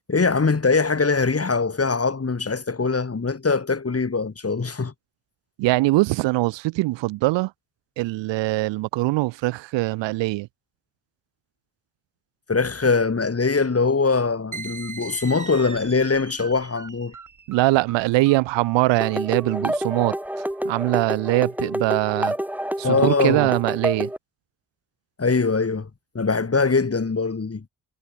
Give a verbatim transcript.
ايه يا عم، انت اي حاجه ليها ريحه او فيها عظم مش عايز تاكلها؟ امال انت بتاكل ايه بقى ان شاء الله؟ يعني بص، انا وصفتي المفضله ال- المكرونه وفراخ مقليه. فراخ مقليه اللي هو بالبقسماط، ولا مقليه اللي هي متشوحه على النار؟ لا لا، مقليه محمره، يعني اللي هي بالبقسماط، عامله اللي هي بتبقى صدور اه، كده مقليه. ايوه ايوه، انا بحبها جدا برضو دي.